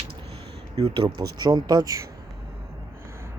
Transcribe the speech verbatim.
jutro posprzątać.